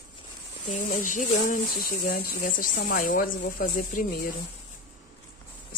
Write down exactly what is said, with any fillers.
Tem umas gigantes, gigantes, essas são maiores, eu vou fazer primeiro.